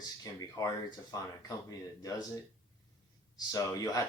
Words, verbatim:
It can be harder to find a company that does it. So you'll have